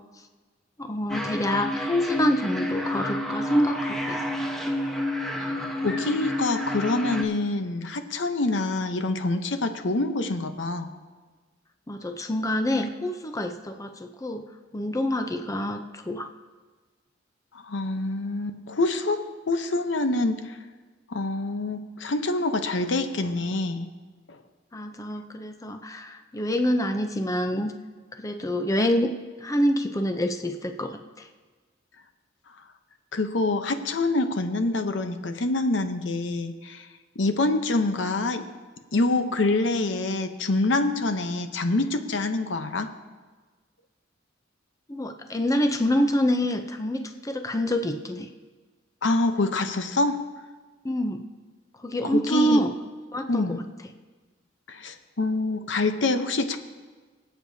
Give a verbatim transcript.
어 대략 한 시간 정도 걸을까 생각하고 있어요. 거기가 그러면은 하천이나 이런 경치가 좋은 곳인가 봐. 맞아. 중간에 호수가 있어 가지고 운동하기가 좋아. 아 호수? 호수면은 어 산책로가 잘 돼 있겠네. 맞아. 그래서 여행은 아니지만 그래도 여행하는 기분을 낼 수 있을 것 같아. 그거 하천을 걷는다 그러니까 생각나는 게 이번 주인가 요 근래에 중랑천에 장미축제 하는 거 알아? 뭐 옛날에 중랑천에 장미 축제를 간 적이 있긴 해. 아 거기 갔었어? 음. 거기 거기 엄청 좋았던 것 음. 같아. 어 갈 때 혹시 차